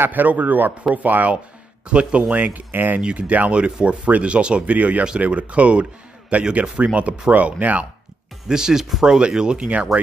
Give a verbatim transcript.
head over to our profile, click the link, and you can download it for free. There's also a video yesterday with a code that you'll get a free month of Pro. Now, this is Pro that you're looking at right